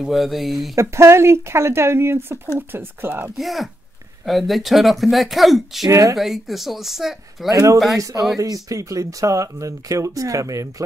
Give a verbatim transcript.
were the... The Pearly Caledonian Supporters Club. Yeah. And they turn up in their coach. Yeah. And they, the sort of set. And all these, all these people in tartan and kilts yeah. come in.